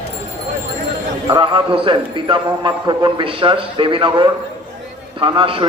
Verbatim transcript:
রাহাত হোসেন, পিতা মোহাম্মদ খোকন বিশ্বাস, দেবীনগর থানা।